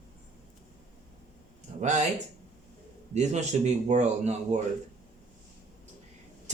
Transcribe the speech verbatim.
Alright? This one should be world, not word.